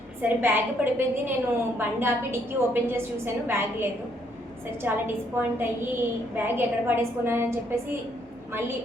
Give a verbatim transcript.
సరే బ్యాగ్ పడిపోయింది. నేను బండి ఆపి డిక్కీ ఓపెన్ చేసి చూశాను, బ్యాగ్ లేదు. సరే చాలా డిసప్పాయింట్ అయ్యి బ్యాగ్ ఎక్కడ పడేసుకున్నానని చెప్పేసి మళ్ళీ